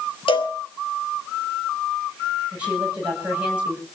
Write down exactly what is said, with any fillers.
And she lifted up her hands before